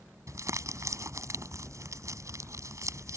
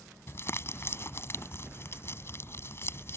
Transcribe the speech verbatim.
(no speech)